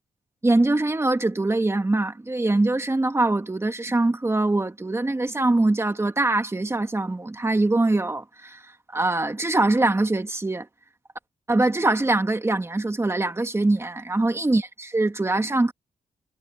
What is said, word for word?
研究生，因为我只读了研嘛，就研究生的话，我读的是商科，我读的那个项目叫做大学校项目，它一共有，呃，至少是两个学期，呃，不，至少是两个两年，说错了，两个学年，然后一年是主要上课。